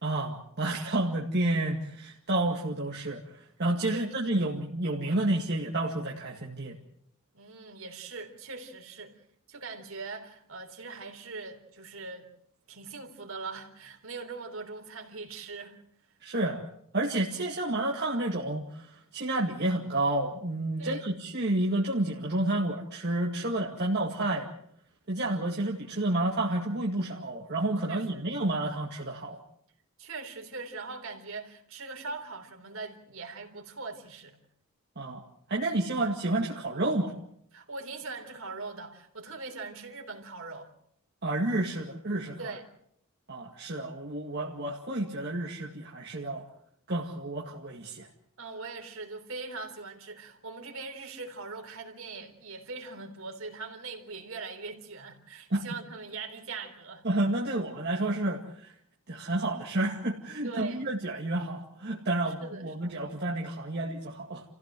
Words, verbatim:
啊，八方的店到处都是，然后其实这是有名有名的那些也到处在开分店。嗯，也是，确实是，就感觉呃，其实还是就是挺幸福的了，能有这么多中餐可以吃。是，而且其实像麻辣烫这种性价比也很高，嗯，真的对，去一个正经的中餐馆吃，吃个两三道菜，这价格其实比吃顿麻辣烫还是贵不少，然后可能也没确实。有麻辣烫吃的好。确实确实，然后感觉吃个烧烤什么的也还不错，其实。啊。哎，那你喜欢喜欢吃烤肉吗？我挺喜欢吃烤肉的，我特别喜欢吃日本烤肉。啊，日式的日式烤肉。对，啊，是我我我会觉得日式比韩式要更合我口味一些。嗯，我也是，就非常喜欢吃。我们这边日式烤肉开的店也也非常的多，所以他们内部也越来越卷，希望他们压低价格。那对我们来说是很好的事儿，他们越对，卷越好。当然，我是的，是的。我们只要不在那个行业里就好了。